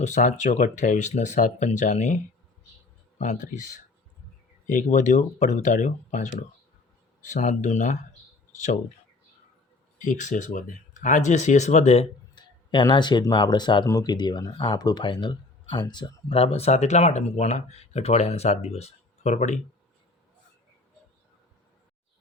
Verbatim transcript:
તો સાત ચોક અઠ્યાવીસ ને સાત પંચાને પાંત્રીસ. એક વધ્યો પણ ઉતાર્યો પાંચડો. સાત દૂના ચૌદ. એક શેષ વધે. આ જે શેષ વધે એના છેદમાં આપણે સાત મૂકી દેવાના. આ આપણું ફાઇનલ આન્સર. બરાબર. સાત એટલા માટે મૂકવાના અઠવાડિયાના સાત દિવસ. ખબર પડી?